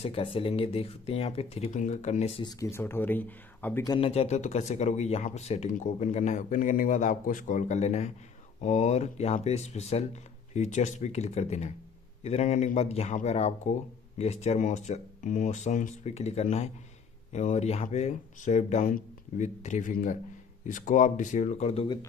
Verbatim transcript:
से कैसे लेंगे देख सकते हैं यहाँ पे थ्री फिंगर करने से स्क्रीनशॉट हो रही। अभी करना चाहते हो तो कैसे करोगे, यहाँ पर सेटिंग को ओपन करना है। ओपन करने के बाद आपको स्क्रॉल कर लेना है और यहाँ पे स्पेशल फीचर्स पे क्लिक कर देना है। इधर करने के बाद यहाँ पर आपको गेस्चर मोशंस पे क्लिक करना है और यहाँ पे swipe down with three finger इसको आप डिसेबल कर दोगे